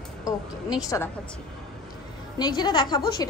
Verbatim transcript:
ওকে নেক্সটটা দেখাচ্ছি। নেক্সট যেটা দেখাবো সেটা